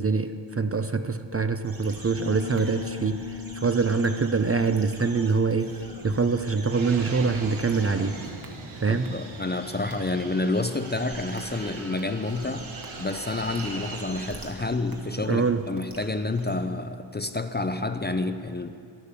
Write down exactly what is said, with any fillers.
تتزنق، فانت اصلا التاسك بتاعك لسه مخلصتوش او لسه مبدأتش فيه، فغصب عنك تفضل قاعد مستني ان هو ايه يخلص عشان تاخد منه شغل عشان تكمل عليه. فاهم؟ انا بصراحه يعني من الوصف بتاعك انا حاسس ان المجال ممتع، بس انا عندي ملاحظه على حته، هل في شغلك قول. انت محتاج ان انت تستك على حد؟ يعني ال-